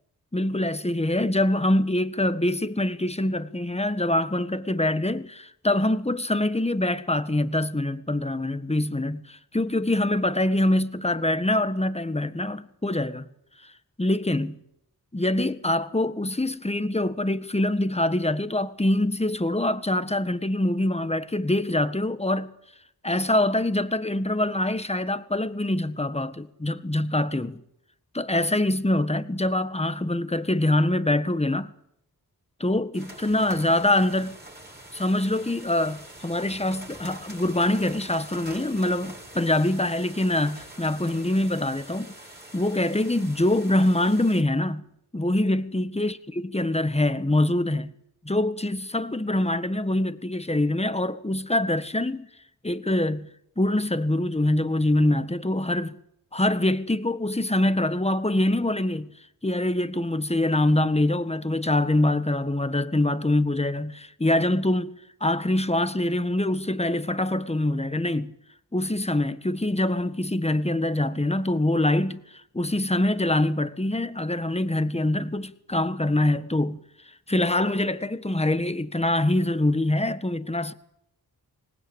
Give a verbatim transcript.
बिल्कुल ऐसे ही है। जब हम एक बेसिक मेडिटेशन करते हैं, जब आंख बंद करके बैठ गए, तब हम कुछ समय के लिए बैठ पाते हैं, दस मिनट, पंद्रह मिनट, बीस मिनट। क्यों? क्योंकि हमें पता है कि हमें इस प्रकार बैठना है और इतना टाइम बैठना है और हो जाएगा। लेकिन यदि आपको उसी स्क्रीन के ऊपर एक फिल्म दिखा दी जाती है, तो आप तीन से छोड़ो, आप चार चार घंटे की मूवी वहां बैठ के देख जाते हो। और ऐसा होता है कि जब तक इंटरवल ना आए शायद आप पलक भी नहीं झपका पाते, झप झपकाते हो। तो ऐसा ही इसमें होता है कि जब आप आंख बंद करके ध्यान में बैठोगे ना, तो इतना ज्यादा अंदर, समझ लो कि अ, हमारे शास्त्र, हाँ, गुरबाणी कहते हैं शास्त्रों में, मतलब पंजाबी का है, लेकिन अ, मैं आपको हिंदी में बता देता हूँ। वो कहते हैं कि जो ब्रह्मांड में है ना, वही व्यक्ति के शरीर के अंदर है, मौजूद है। जो चीज, सब कुछ ब्रह्मांड में है, वही व्यक्ति के शरीर में है। और उसका दर्शन एक पूर्ण सदगुरु जो है, जब वो जीवन में आते हैं, तो हर हर व्यक्ति को उसी समय कराते हैं। वो आपको ये नहीं बोलेंगे कि अरे ये तुम मुझसे ये नाम दाम ले जाओ, मैं तुम्हें चार दिन बाद करा दूंगा, दस दिन बाद तुम्हें हो जाएगा, या जब तुम आखिरी श्वास ले रहे होंगे उससे पहले फटाफट तुम्हें हो जाएगा। नहीं, उसी समय। क्योंकि जब हम किसी घर के अंदर जाते हैं ना, तो वो लाइट उसी समय जलानी पड़ती है, अगर हमने घर के अंदर कुछ काम करना है तो। फिलहाल मुझे लगता है कि तुम्हारे लिए इतना ही जरूरी है, तुम इतना